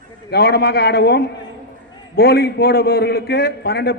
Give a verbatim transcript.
கவனமாக ஆடவும். போலிங் போடுபவர்களுக்கு பன்னெண்டு